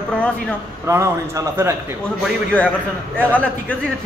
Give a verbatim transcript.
पुराना सी ना पुराना होने इंशाल्लाह फिर एक्टिव उस बड़ी वीडियो आया कर सन। ये गल हकीकत सी